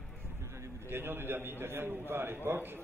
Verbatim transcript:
Le gagnant du derby italien, Bompard à l'époque,